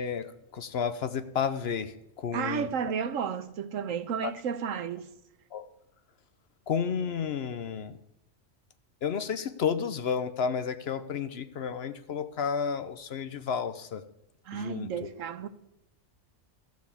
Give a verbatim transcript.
Costumava fazer pavê Ai, com, pavê eu gosto também. Como é que você faz? com. Eu não sei se todos vão, tá? Mas é que eu aprendi com a minha mãe de colocar o sonho de valsa Ai, deve junto. ficar muito.